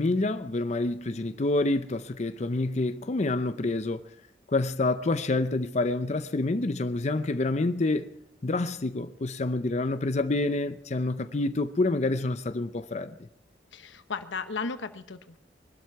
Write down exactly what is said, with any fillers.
famiglia, ovvero magari i tuoi genitori, piuttosto che le tue amiche, come hanno preso questa tua scelta di fare un trasferimento, diciamo così, anche veramente drastico, possiamo dire? L'hanno presa bene, ti hanno capito, oppure magari sono stati un po' freddi? Guarda, l'hanno capito tutti.